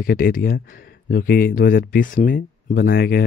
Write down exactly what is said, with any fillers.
Cricket area जो कि दो हज़ार बीस में बनाया गया है।